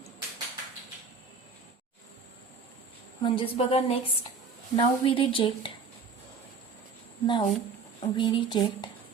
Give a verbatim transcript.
म्हणजेच बघा next now we reject now we reject